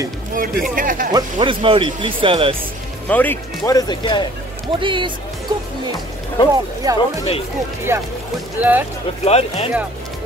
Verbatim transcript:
Modi. What What is Modi? Please tell us. Modi, what is it? Yeah. Modi is cooked meat. Cooked, yeah, cooked meat. Cooked, yeah, with blood. With blood and. Yeah.